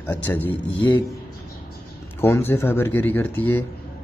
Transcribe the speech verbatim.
अच्छा जी, ये कौन से फाइबर कैरी करती है?